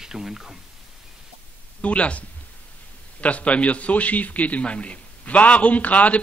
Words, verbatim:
Richtungen kommen. Zulassen, dass bei mir so schief geht in meinem Leben. Warum gerade